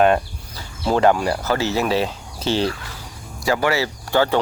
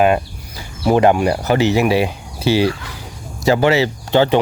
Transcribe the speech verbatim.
หมูดำเนี่ยเขาดีจังใดที่จะบ่ได้เจาะจง